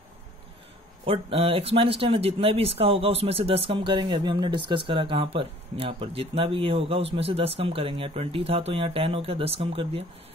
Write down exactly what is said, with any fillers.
और x minus ten जितना भी इसका होगा उसमें से दस कम करेंगे। अभी हमने डिस्कस करा कहाँ पर, यहाँ पर जितना भी ये होगा उसमें से दस कम करेंगे। ट्वेंटी था तो यहाँ टेन हो गया, दस कम कर दिया,